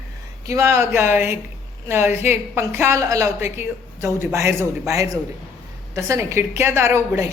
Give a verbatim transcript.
किंवा हे हे पंख्या लावतोय की जाऊ दे बाहेर जाऊ दे बाहेर जाऊ दे, तसं नाही, खिडक्या दारं उघडायची.